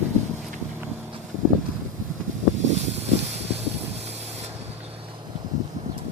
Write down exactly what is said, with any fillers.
(no speech)